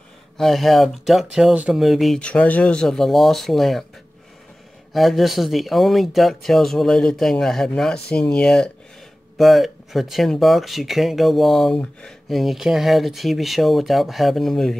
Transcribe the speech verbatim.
I have DuckTales the movie, Treasures of the Lost Lamp. Uh, this is the only DuckTales related thing I have not seen yet, but for ten bucks you can't go wrong, and you can't have the T V show without having the movie.